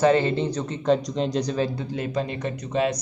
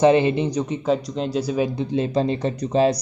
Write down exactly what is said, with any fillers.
सारे हेडिंग जो कि कर चुके हैं, जैसे वैद्युत लेपन ये कर चुका है,